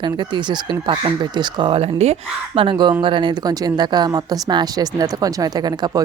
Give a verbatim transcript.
కనుక తీసేసుకుని పక్కన పెట్టేసుకోవాలండి. మనం గోంగూర అనేది కొంచెం ఇందాక మొత్తం స్మాష్ చేసిన తర్వాత కొంచెం అయితే కనుక